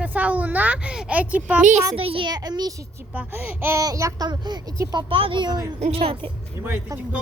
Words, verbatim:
Ця луна, е, типа, місяця. падає, місяць, типа, е, як там, типа, падає.